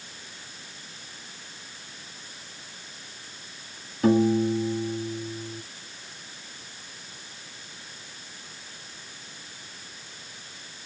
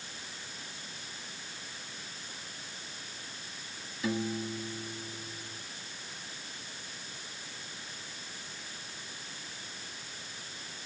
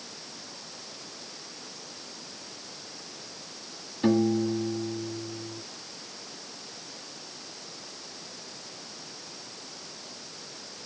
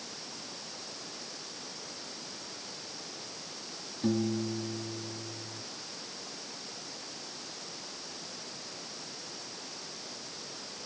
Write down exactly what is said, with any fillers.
(no speech)